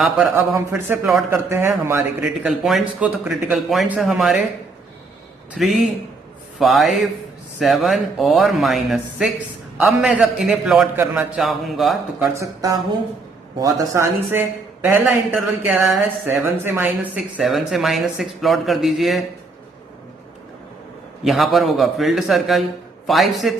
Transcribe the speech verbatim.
यहाँ पर अब हम फिर से प्लॉट करते हैं हमारे क्रिटिकल पॉइंट्स को। तो क्रिटिकल पॉइंट्स है हमारे थ्री, फाइव, सेवन और माइनस सिक्स। अब मैं जब इन्हें प्लॉट करना चाहूंगा तो कर सकता हूं बहुत आसानी से। पहला इंटरवल कह रहा है सेवन से माइनस सिक्स, सेवन से माइनस सिक्स प्लॉट कर दीजिए। यहां पर होगा फील्ड सर्कल। फाइव से